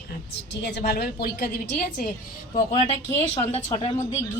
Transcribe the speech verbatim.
আচ্ছা ঠিক আছে, ভালোভাবে পরীক্ষা দিবি, ঠিক আছে? পকোড়াটা খেয়ে সন্ধ্যা ছটার মধ্যে